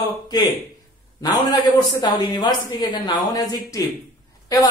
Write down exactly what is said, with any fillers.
কে, নাউনের আগে বসছে তাহলে ইউনিভার্সিটি কে, এখানে নাউন অ্যাডজেক্টিভ।